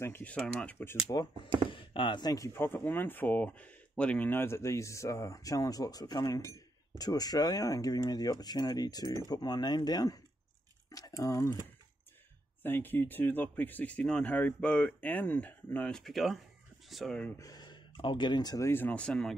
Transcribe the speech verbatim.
Thank you so much, Butcher's Boy. Uh, thank you, Pocket Woman, for letting me know that these uh, challenge locks were coming to Australia and giving me the opportunity to put my name down. Um, thank you to Lockpicker sixty-nine, Harry Bow, and Nose Picker. So I'll get into these and I'll send my